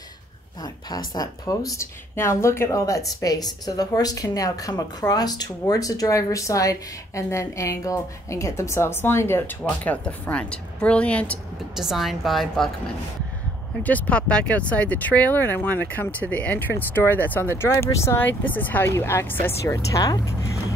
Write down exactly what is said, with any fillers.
back past that post. Now look at all that space. So the horse can now come across towards the driver's side and then angle and get themselves lined out to walk out the front. Brilliant design by Buckman. I've just popped back outside the trailer and I want to come to the entrance door that's on the driver's side. This is how you access your attack.